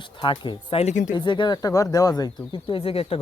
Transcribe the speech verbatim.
থাকে, চাইলে কিন্তু এই জায়গায় একটা ঘর দেওয়া যাইতো, কিন্তু এই জায়গায় একটা